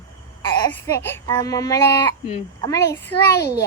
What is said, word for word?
നമ്മളെ നമ്മളെ ഇസ്രായേലിയ